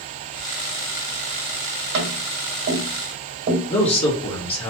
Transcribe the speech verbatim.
Those silkworms, how